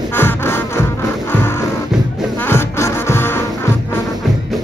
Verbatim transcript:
(no speech)